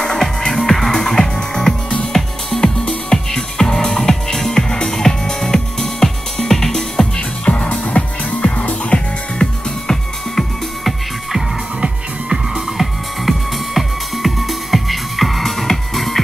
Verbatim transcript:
(no speech)